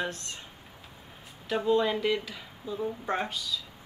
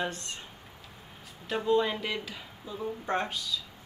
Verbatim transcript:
Double-ended little brush